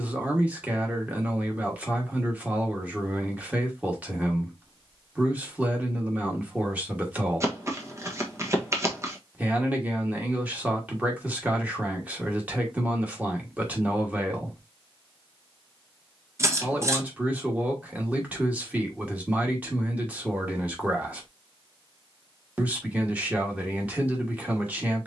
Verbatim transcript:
His army scattered and only about five hundred followers remaining faithful to him, Bruce fled into the mountain forest of Athol. Again and again the English sought to break the Scottish ranks or to take them on the flank, but to no avail. All at once Bruce awoke and leaped to his feet with his mighty two-handed sword in his grasp. Bruce began to shout that he intended to become a champion